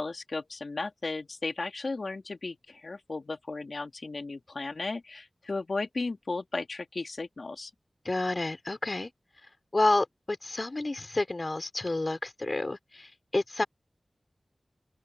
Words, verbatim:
telescopes and methods, they've actually learned to be careful before announcing a new planet to avoid being fooled by tricky signals. Got it. Okay. Well, with so many signals to look through, it's